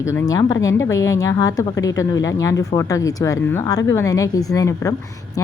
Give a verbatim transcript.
ഞാൻ പറഞ്ഞു എൻ്റെ ഭയ്യ ഞാൻ ഹാത്ത് പക്കടിയിട്ടൊന്നുമില്ല, ഞാനൊരു ഫോട്ടോ കീച്ചു വരുന്നു. അറബി വന്ന് എന്നെ കീച്ചുന്നതിനപ്പുറം ഞാൻ